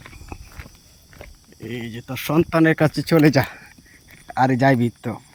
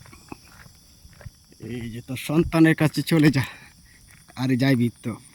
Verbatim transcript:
এই যে তোর সন্তানের কাছে চলে যা আর যাইবি তো।